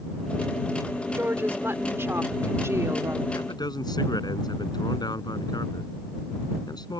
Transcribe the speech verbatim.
George's Mutton Chop, Geo Run. Half a dozen cigarette ends have been torn down upon carpet, and small